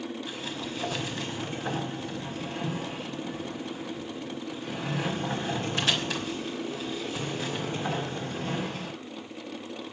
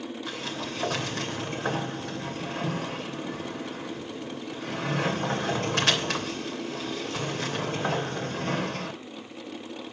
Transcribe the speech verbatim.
(no speech)